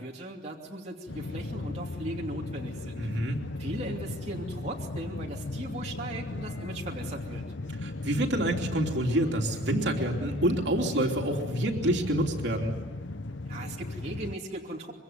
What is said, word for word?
da zusätzliche Flächen und auch Pflege notwendig sind. Mhm. Viele investieren trotzdem, weil das Tierwohl steigt und das Image verbessert wird. Wie wird denn eigentlich kontrolliert, dass Wintergärten und Ausläufer auch wirklich genutzt werden? Ja, es gibt regelmäßige Kontrollen.